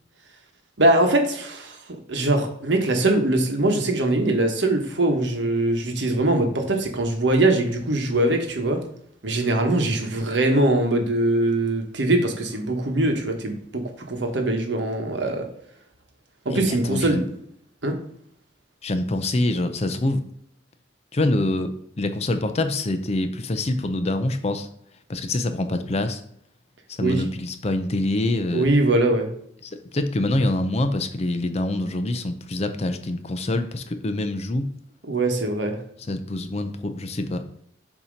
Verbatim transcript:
Bah, en fait, genre, mec, la seule, le- moi je sais que j'en ai une et la seule fois où je, je l'utilise vraiment en mode portable, c'est quand je voyage et que du coup je joue avec, tu vois. Mais généralement, j'y joue vraiment en mode euh, T V parce que c'est beaucoup mieux, tu vois. T'es beaucoup plus confortable à y jouer en. euh, En plus, Mais c'est une attends, je, console. Hein? je viens de penser, genre, ça se trouve, tu vois, nos, la console portable, c'était plus facile pour nos darons, je pense. Parce que tu sais, ça prend pas de place, ça Oui. monopolise pas une télé. euh, Oui, voilà, ouais. ça- Peut-être que maintenant il y en a moins parce que les, les darons d'aujourd'hui sont plus aptes à acheter une console parce que eux-mêmes jouent. Ouais, c'est vrai. Ça se pose moins de pro, je sais pas.